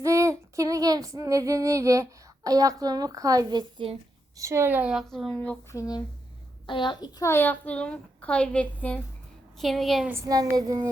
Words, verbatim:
Ve kendi kendisinin nedeniyle ayaklarımı kaybettim. Şöyle ayaklarım yok benim. Ayak, iki ayaklarımı kaybettim. Kendi kendisinden nedeniyle.